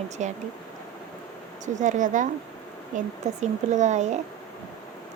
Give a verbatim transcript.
చేయండి. చూసారు కదా ఎంత సింపుల్గా అయ్యే